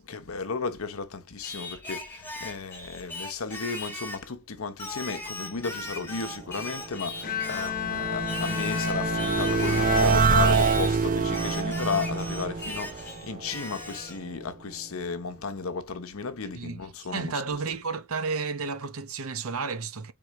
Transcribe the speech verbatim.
Che bello, allora ti piacerà tantissimo perché eh, saliremo insomma tutti quanti insieme, come guida ci sarò io sicuramente, ma ehm, a me sarà affiancato poi un canale del posto che ci, che ci aiuterà ad arrivare fino in cima a, questi, a queste montagne da quattordicimila piedi che Sì. non sono Senta, dovrei costose. portare della protezione solare visto che